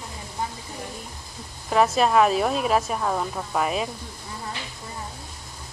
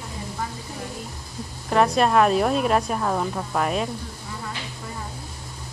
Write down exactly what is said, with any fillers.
Gracias a Dios y gracias a don Rafael.